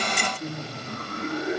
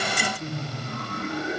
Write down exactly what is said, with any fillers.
(no speech)